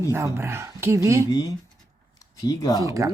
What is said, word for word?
Dobra, kiwi. Kiwi. Figa. Figa.